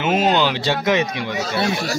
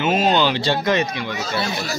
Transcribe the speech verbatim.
నువ్వు జగ్గా ఎత్తుకుని పోతే